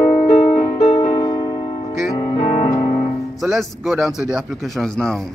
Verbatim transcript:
Okay, so let's go down to the applications now.